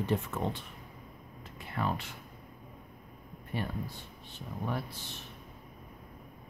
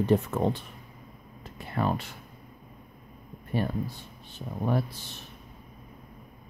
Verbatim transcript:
difficult to count pins. So let's